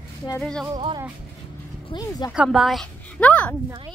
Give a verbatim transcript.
Yeah, there's a lot of planes that come by. Not night.